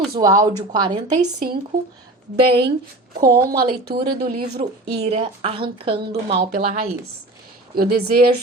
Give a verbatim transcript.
o áudio quarenta e cinco, bem como a leitura do livro Ira, Arrancando o Mal pela Raiz. Eu desejo